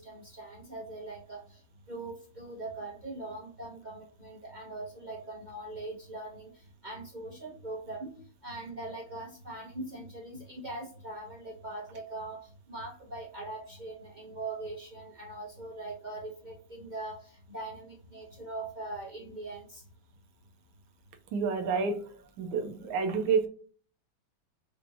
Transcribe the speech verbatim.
system stands as a like a proof to the country long term commitment and also like a knowledge learning and social program and uh, like a spanning centuries it has traveled a path like a marked by adaptation innovation and also like uh, reflecting the dynamic nature of uh, Indians. You are right. The education